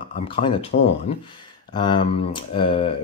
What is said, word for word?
I'm kind of torn um, uh,